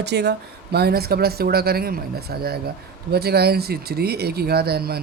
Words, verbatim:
बचेगा, माइनस का प्लस से गुणा करेंगे माइनस आ जाएगा, तो बचेगा एन सी थ्री ए की घात एन माइनस